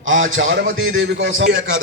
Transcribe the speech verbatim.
ఆ చారుమతీ దేవి కోసం